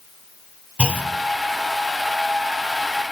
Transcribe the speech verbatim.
(no speech)